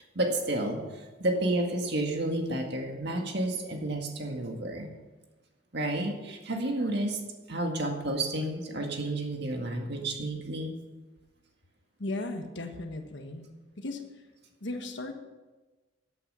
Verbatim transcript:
But still, the payoff is usually better matches and less turnover, right? Have you noticed how job postings are changing their language lately? Yeah, definitely. Because they're start